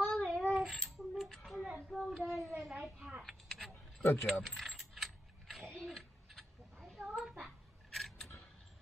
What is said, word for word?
Good job.